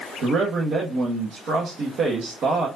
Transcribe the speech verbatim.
The Reverend Edwin's frosty face thawed